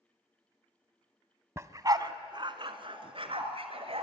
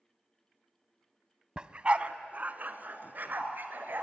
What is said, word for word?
(no speech)